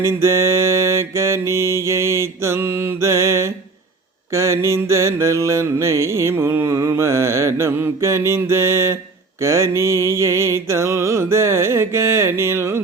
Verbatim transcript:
கனிந்த கனியை தந்த கனிந்த நல்லெண்ணை முள்மனம் கனிந்த கனியை தந்த கனில்